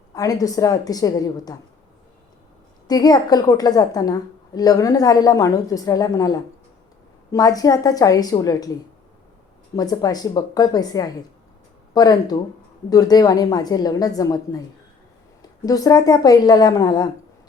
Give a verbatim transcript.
आणि दुसरा अतिशय गरीब होता. तिघे अक्कलकोटला जाताना लग्न न झालेला माणूस दुसऱ्याला म्हणाला, माझी आता चाळीशी उलटली, माझपाशी बक्कळ पैसे आहेत, परंतु दुर्दैवाने माझे लग्नच जमत नाही. दुसरा त्या पहिल्याला म्हणाला,